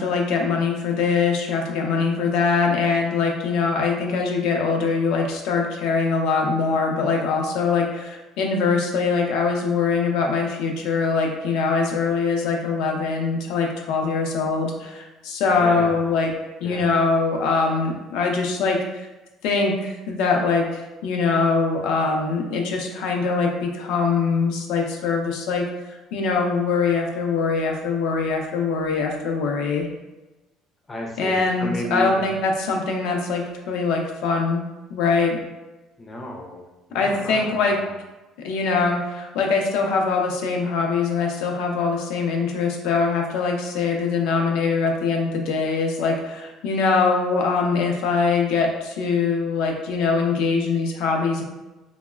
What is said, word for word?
to like get money for this, you have to get money for that. And like, you know, I think as you get older, you like start caring a lot more, but like also like inversely, like I was worrying about my future, like, you know, as early as like eleven to like twelve years old. Yeah. So like, you know, um, I just like think that like, you know, um, it just kind of like becomes like sort of just like, you know, worry after worry after worry after worry after worry. I see. So And I don't maybe think that's something that's like really like fun, right? no, I no. think Um, like, you know, like I still have all the same hobbies and I still have all the same interests, but I would have to like say the denominator at the end of the day is like, you know, um, if I get to like, you know, engage in these hobbies